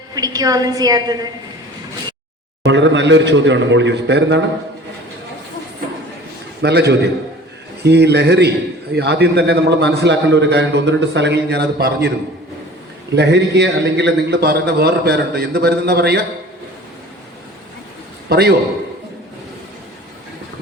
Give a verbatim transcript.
പിടിക്കുകയൊന്നും ചെയ്യാത്തത്? വളരെ നല്ലൊരു ചോദ്യമാണ് മോൾ ചോദിച്ചത്. പേരെന്താണ്? നല്ല ചോദ്യം. ഈ ലഹരി ആദ്യം തന്നെ നമ്മൾ മനസ്സിലാക്കേണ്ട ഒരു കാര്യം, ഒന്ന് രണ്ട് സ്ഥലങ്ങളിൽ ഞാനത് പറഞ്ഞിരുന്നു. ലഹരിക്ക് അല്ലെങ്കിൽ നിങ്ങൾ പറയുന്ന വേറൊരു പേരുണ്ട്, എന്ത് മരുന്നെന്നാ പറയുക? പറയുമോ?